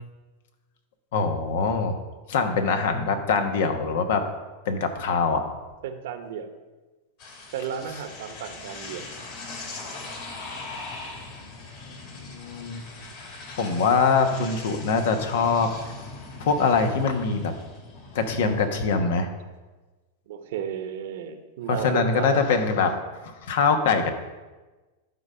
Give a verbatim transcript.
อ๋อสั่งเป็นอาหารแบบจานเดี่ยวหรือว่าแบบเป็นกับข้าวอ่ะเป็นจานเดี่ยวเป็นร้านอาหารตามสั่งจานเดี่ยวผมว่าคุณสูตรน่าจะชอบพวกอะไรที่มันมีแบบกระเทียมกระเทียมไหมโอเคเพราะฉะนั้นก็น่าจะเป็นแบบข้าวไก่